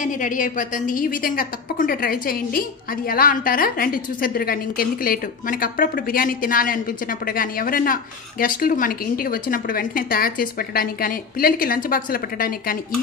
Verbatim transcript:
అని రెడీ అయిపోతుంది. ఈ విధంగా తప్పకుండా ట్రై చేయండి. అది ఎలా అంటారా రండి చూసేద్దరు. కానీ ఇంకెందుకు లేటు, మనకి అప్పుడప్పుడు బిర్యానీ తినాలి అనిపించినప్పుడు కానీ, ఎవరైనా గెస్టులు మనకి ఇంటికి వచ్చినప్పుడు వెంటనే తయారు చేసి పెట్టడానికి కానీ, పిల్లలకి లంచ్ బాక్సులో పెట్టడానికి కానీ